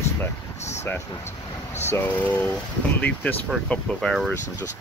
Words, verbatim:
That's it. So I'm gonna leave this for a couple of hours and just